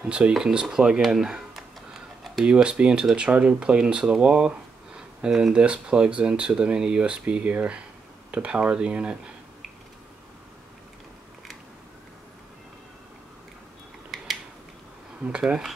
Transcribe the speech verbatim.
And so you can just plug in the U S B into the charger, plug it into the wall, and then this plugs into the mini U S B here to power the unit. Okay.